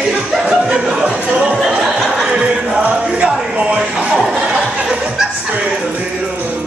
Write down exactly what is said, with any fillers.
got it, boy. Come on. Spread a little.